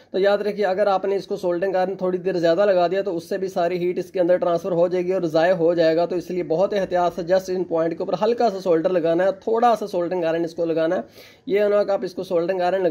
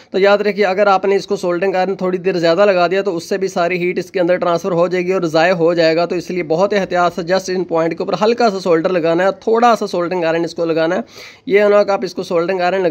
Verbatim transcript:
तो याद रखिए अगर आपने इसको सोल्डरिंग आयरन थोड़ी देर ज़्यादा लगा दिया तो उससे भी सारी हीट इसके अंदर ट्रांसफ़र हो जाएगी और ज़ाय हो जाएगा। तो इसलिए बहुत एहतियात से जस्ट इन पॉइंट के ऊपर हल्का सा सोल्डर लगाना है, थोड़ा सा सोल्डरिंग आयरन इसको लगाना है। ये ना कि आप इसको सोल्डरिंग आयरन